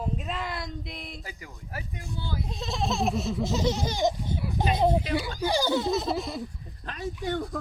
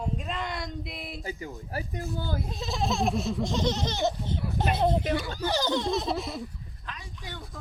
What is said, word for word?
Grande. Aí te voy, aí te voy. Aí te voy. Aí te voy.